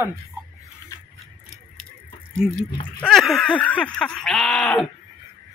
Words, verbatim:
Ah!